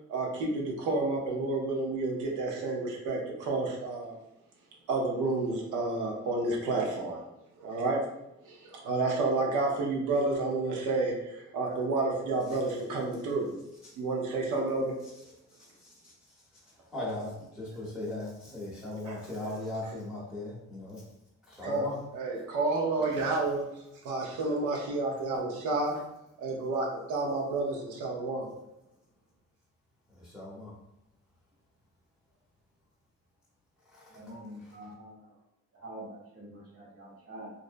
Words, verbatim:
uh, keep the decorum up, and Lord willing, we'll get that same respect across uh, other rooms uh, on this platform. All right? Uh, that's all I got for you, brothers. I'm going to say uh, the water for y'all brothers for coming through. You want to say something, Obi? I know. Just want to say that. Say shalom to all y'all came out there. You know. Shalom. Hey, call Lord Yahweh. By Shalom Mashiach Yahweh Shah. Hey, Barak Atah, my brothers, and shalom. Shalom. Shalom. How much good was that, y'all?